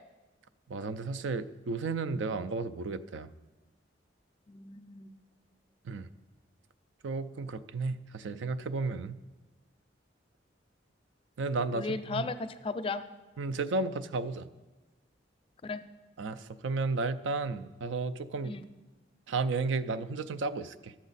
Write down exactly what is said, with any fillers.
맞아. 근데 사실 요새는 내가 안 가봐서 모르겠다, 야. 음, 음, 조금 그렇긴 해. 사실 생각해보면은. 근데 난 나중에, 우리 다음에 같이 가보자. 음, 제주 한번 같이 가보자. 그래. 알았어. 그러면 나 일단 가서 조금 응. 다음 여행 계획 나도 혼자 좀 짜고 있을게.